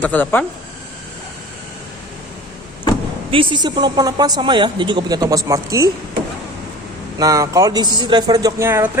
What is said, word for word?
Kita ke depan. Di sisi penumpang depan sama ya, dia juga punya tombol smart key. Nah, kalau di sisi driver joknya